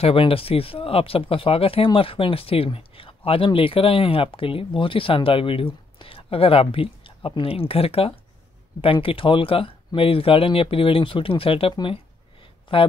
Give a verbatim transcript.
मरहबा industries, आप सबका स्वागत है मरहबा इंडस्ट्रीज़ में। आज हम लेकर आए हैं आपके लिए बहुत ही शानदार वीडियो। अगर आप भी अपने घर का, बैंकेट हॉल का, मैरिज गार्डन या प्री वेडिंग शूटिंग सेटअप में फाइव